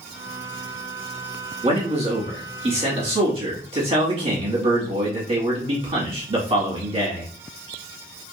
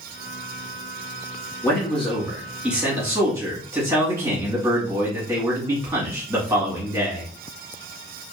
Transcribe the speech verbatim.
When it was over, he sent a soldier to tell the king and the bird boy that they were to be punished the following day.